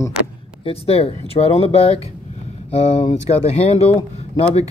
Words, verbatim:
It's there. It's right on the back. Um, it's got the handle. Now, because